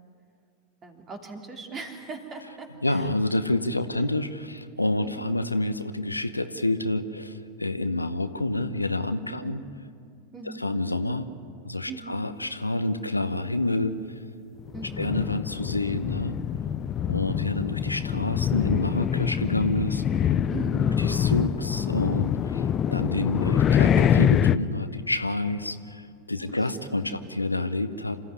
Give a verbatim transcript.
Ähm, authentisch. Ja, also der fühlt sich authentisch und und vor allem, als er mir jetzt auch die Geschichte erzählte, äh, in Marokko, ne, wie er da ankam. Das war Mhm. im Sommer, so Mhm. stra strahlend klarer Himmel, Mhm. Sterne waren zu sehen, ne? Und die hatten wirklich die Straßen marokkanischen Landes, die Souks, ähm, dann eben die die Charles, diese Gastfreundschaft, die wir da erlebt haben.